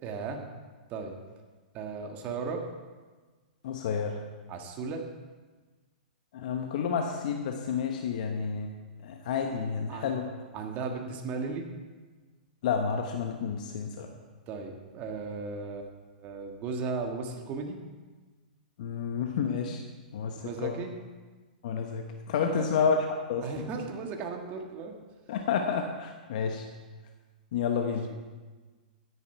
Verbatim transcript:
ياه. طيب. آه قصيرة. قصير. عسولة. هم كلهم عساسين بس ماشي يعني، عادي يعني حلو. عن... عندها بنت اسمها ليلي. لا ما اعرفش ملك من الممثلين صراحة. طيب. آه آه، جوزها ممثل كوميدي. ماشي ممثل منى كوميدي. زكي. وانا ذكي انت قلت اسمها اول حرف اصلا. ايوه انت منى زكي على الدور بقى. ماشي، يلا بينا.